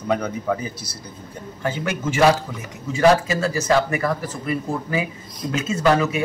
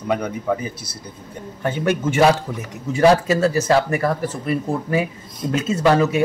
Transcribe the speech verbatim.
Samajwadi party अच्छी सीटें जीत कर। हाशिम भाई, गुजरात को लेके, गुजरात के अंदर जैसे आपने कहा कि सुप्रीम कोर्ट ने बिल्किस बानो के